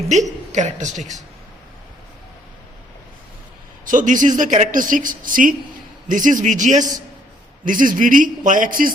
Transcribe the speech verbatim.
the characteristics. So this is the characteristics. See, this is V G S, this is V D, y-axis,